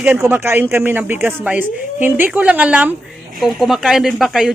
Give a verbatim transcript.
Kumakain kami ng bigas mais. Hindi ko lang alam kung kumakain din ba kayo